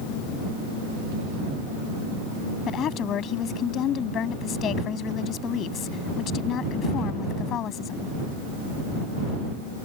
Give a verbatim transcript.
But afterward, he was condemned and burned at the stake for his religious beliefs, which did not conform with Catholicism.